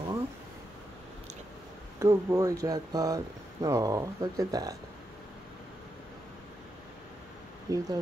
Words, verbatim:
Aww. Good boy, Jackpot. Oh, look at that. You love